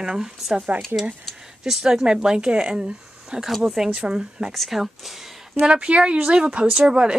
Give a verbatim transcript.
random stuff back here. Just like my blanket and a couple things from Mexico. And then up here I usually have a poster, but